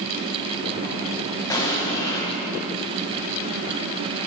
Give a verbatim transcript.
(no speech)